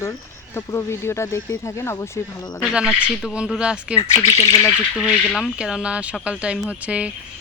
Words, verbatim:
তো পুরো ভিডিওটা দেখতেই থাকেন, অবশ্যই ভালো লাগবে জানাচ্ছি। তো বন্ধুরা আজকে হচ্ছে বিকেলবেলা যুক্ত হয়ে গেলাম, কেননা সকাল টাইম হচ্ছে